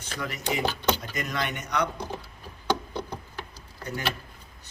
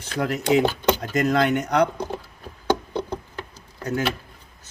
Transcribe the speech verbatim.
slot it in. I then line it up and then